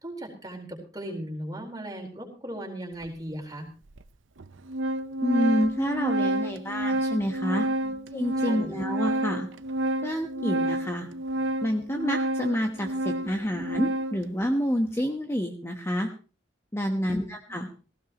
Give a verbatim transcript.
ต้องจัดการกับกลิ่น หรือว่าแมลงรบกวนยังไงดีอะคะ? อืม ถ้าเราเลี้ยงในบ้านใช่ไหมคะ จรใชิ่ ง ๆ แล้วอะค่ะ เรื่องกลิ่นน่ะค่ะ มันก็มักจะมาจากเศษอาหาร หรือว่ามูลจิ้งหรีดนะคะ ดังนั้นน่ะค่ะ